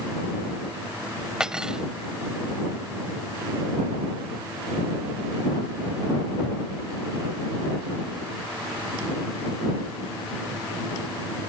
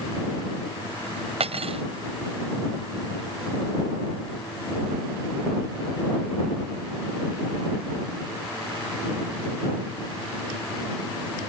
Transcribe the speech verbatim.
(no speech)